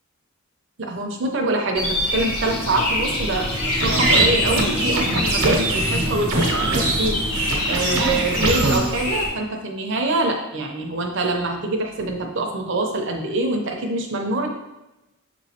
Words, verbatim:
لأ هو مش مُتعب ولا حاجة، أنت بتتكلّم في تلات ساعات ونُص ده رقم قليل أوي، في أصلًا طبيعة المستشفى والمستشفيات دي آآ كلينيك أو حاجة، فأنت في النهاية لأ، يعني هو أنت لمّا هتيجي تحسب أنت بتُقف متواصل قد إيه وأنت أكيد مش ممنوع